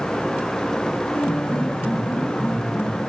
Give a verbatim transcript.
(no speech)